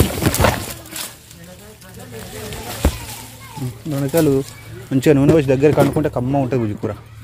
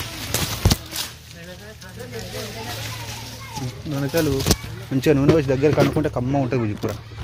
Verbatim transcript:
దొండకాయలు మంచిగా నూనె వచ్చి దగ్గర కనుక్కుంటే కమ్మ ఉంటుంది కూర.